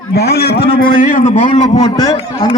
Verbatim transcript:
பவுல் எத்தனை போய் அந்த பவுல்ல போட்டு அங்க